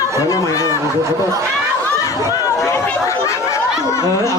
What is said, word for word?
ขอยังไงขอโทษเออ